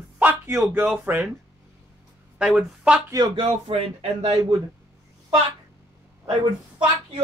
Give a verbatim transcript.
fuck your girlfriend. They would fuck your girlfriend and they would fuck, they would fuck your